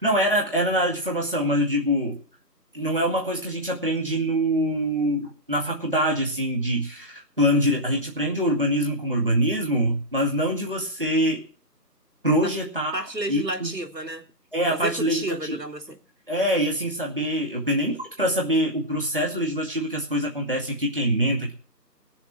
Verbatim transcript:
Não, era, era na área de formação, mas eu digo, não é uma coisa que a gente aprende no, na faculdade, assim, de plano de... A gente aprende o urbanismo como urbanismo, mas não de você projetar... A parte legislativa, e, né? É, a, a parte legislativa, digamos assim. É, e assim, saber... Eu penei muito para saber o processo legislativo que as coisas acontecem aqui, que é emenda,